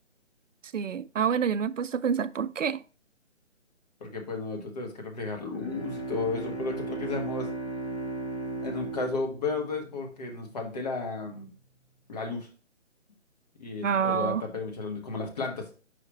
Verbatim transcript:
Sí. Ah, bueno, yo no me he puesto a pensar por qué. Porque pues nosotros tenemos que reflejar luz y todo eso, pero que porque seamos en un caso verdes porque nos falte la, la luz. Y eso, eso Ah, atrapa mucho la luz, como las plantas.